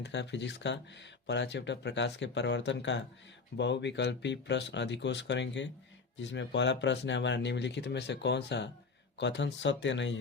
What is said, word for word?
का फिजिक्स का पहला चैप्टर प्रकाश के परिवर्तन का बहुविकल्पी प्रश्न अधिकोष करेंगे, जिसमें पहला प्रश्न है हमारा निम्नलिखित में से कौन सा कथन सत्य नहीं है।